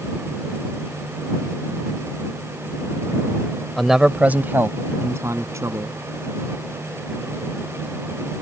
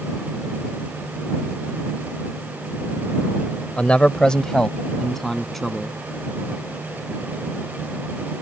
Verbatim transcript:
A never-present help in time of trouble.